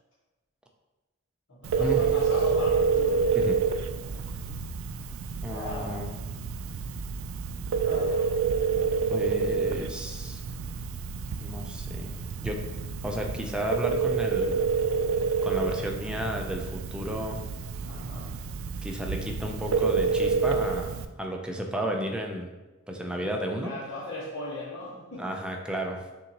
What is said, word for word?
Pues no sé. Yo, o sea, quizá hablar con el, con la versión mía del futuro, quizá le quita un poco de chispa a, a lo que se pueda venir en, pues en la vida de uno. Claro, te va a hacer spoiler, ¿no? Ajá, claro.